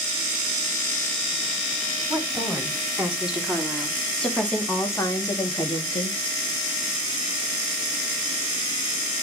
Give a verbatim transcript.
"What Thorn?" asked Mister Carlyle, suppressing all signs of incredulity.